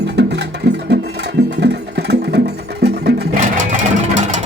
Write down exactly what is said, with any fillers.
(no speech)